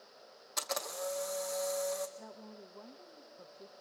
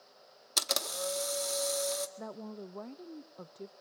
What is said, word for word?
That while the writing of